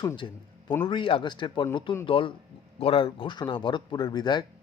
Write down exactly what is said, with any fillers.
শুনছেন পনেরোই আগস্টের পর নতুন দল গড়ার ঘোষণা ভরতপুরের বিধায়ক